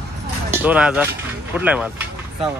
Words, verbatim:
दोन हजार कुठला आहे माल?